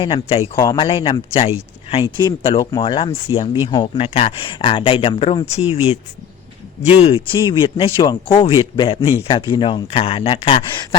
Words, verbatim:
นำใจขอมาไล่นำใจให้ทีมตลกหมอลำเสียงวีหกนะคะอ่าได้ดำรงชีวิตยื้อชีวิตในช่วงโควิดแบบนี้ค่ะพี่น้องค่ะนะคะ